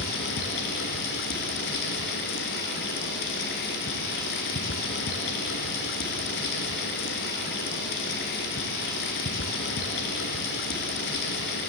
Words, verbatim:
(no speech)